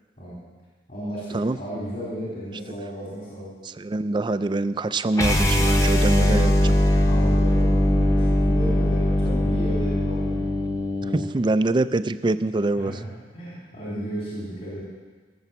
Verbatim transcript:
Tamam. İşte senin de hadi benim kaçmam lazım şimdi. Şu ödemeleri yapacağım. Bende de Patrick Bateman ödevi var. Hadi görüşürüz. Dikkat et.